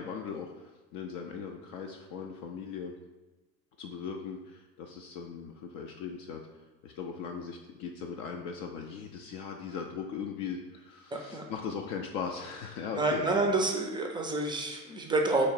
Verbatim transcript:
Wandel auch, ne, in seinem engeren Kreis, Freunde, Familie zu bewirken, das ist ähm, auf jeden Fall erstrebenswert. Ich glaube, auf lange Sicht geht es da mit allen besser, weil jedes Jahr dieser Druck irgendwie Ja, ja. macht das auch keinen Spaß. Ja, Nein, okay. nein, nein, das, also ich, ich werde auch